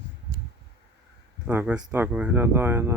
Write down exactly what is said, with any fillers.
Так, ось так виглядає